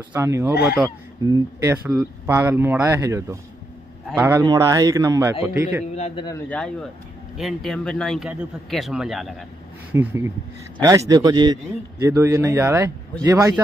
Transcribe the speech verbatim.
नहीं हो वो तो ऐसा पागल मोड़ा है जो तो पागल मोड़ा है एक नंबर को। ठीक है गाइस देखो जी ये दो ये नहीं जा रहा है जी भाई साहब।